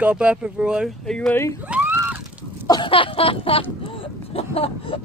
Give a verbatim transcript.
Got back, everyone. Are you ready?